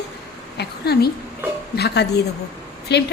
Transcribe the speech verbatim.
এখন আমি ঢাকা দিয়ে দেবো। ফ্লেমটা